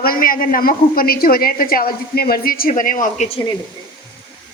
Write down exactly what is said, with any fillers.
चावल में अगर नमक ऊपर नीचे हो जाए तो चावल जितने मर्जी अच्छे बने वो आपके अच्छे नहीं लगते।